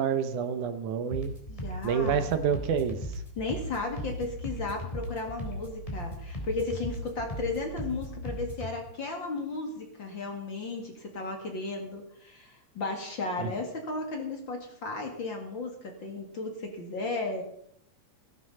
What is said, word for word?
celularzão na mão e já. Nem vai saber o que é isso. Nem sabe que é pesquisar para procurar uma música. Porque você tinha que escutar trezentas músicas para ver se era aquela música realmente que você estava querendo baixar, né? Você coloca ali no Spotify, tem a música, tem tudo que você quiser.